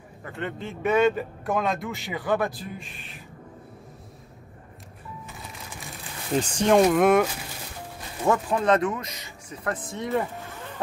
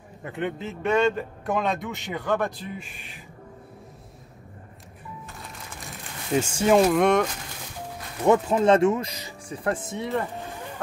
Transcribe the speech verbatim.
Donc le big bed quand la douche est rabattue. Et si on veut reprendre la douche, c'est facile.